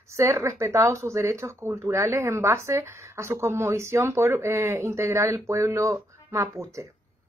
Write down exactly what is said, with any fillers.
ser respetados sus derechos culturales en base a su cosmovisión por eh, integrar el pueblo mapuche.